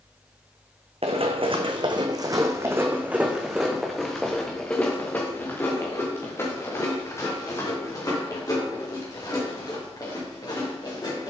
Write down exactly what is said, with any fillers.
(no speech)